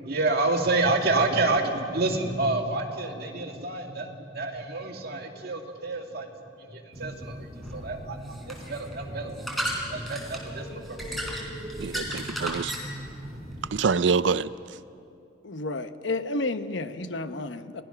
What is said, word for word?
Yeah, I would say I can I can I can listen. Uh, Whitekit, they did a sign that that immune sign, it kills the parasites in your intestinal region. So that I, that's better. That's better. That's better. That's medicinal purpose. Yeah, thank you, purpose. I'm sorry, Leo. Go ahead. Right. I mean, yeah, he's not lying.